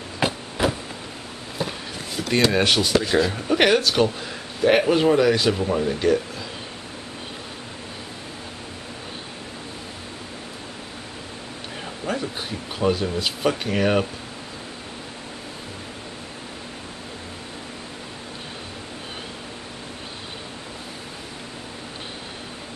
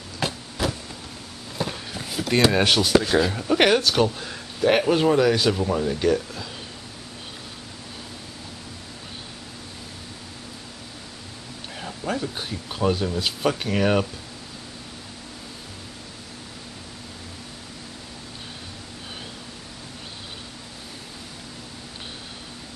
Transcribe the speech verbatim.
With the initial sticker. Okay, that's cool. That was what I ever wanted to get. Why do I keep closing this fucking up?